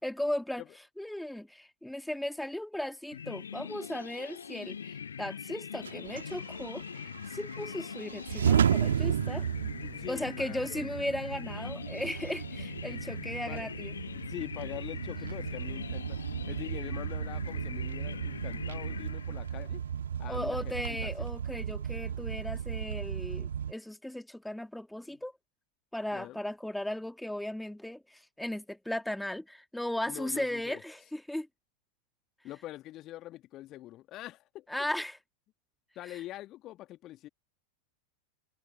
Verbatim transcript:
Es como en plan, Yo- "Mm, me, se me salió un bracito. Vamos a ver si el taxista que me chocó sí puso su direccional para yo estar. O Sí, sea que yo sí me para, hubiera ganado eh, el choque ya para, gratis. sí, pagarle el choque. No, es que a mí me encanta. Es decir, mi hermano me hablaba como si a mí me hubiera encantado irme por la calle a O, darme la o jeta a un te, taxista. o creyó que tú eras el, esos que se chocan a propósito para, No, para cobrar algo que obviamente en este platanal no va a no, no suceder. sucede. Lo peor es que yo soy el remitico del seguro. Ah, Ah, o sea, leí algo como para que el policía